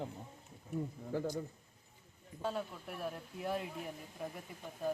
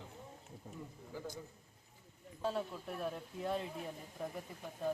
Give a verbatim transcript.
ಕೊಟ್ಟಿದ್ದಾರೆ P R E ಡಿಯಲ್ಲಿ ಪ್ರಗತಿ ಪಥ